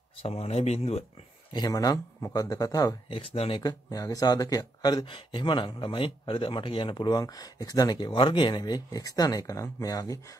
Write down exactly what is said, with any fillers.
සමානයි බිංදුව. එහෙමනම් මොකක්ද කතාව? x ධන එක මෙයාගේ සාධකයක්. හරිද? එහෙමනම් ළමයි හරිද මට කියන්න පුළුවන් x ධන එකේ වර්ගය නෙවෙයි x ධන එක නම් මෙයාගේ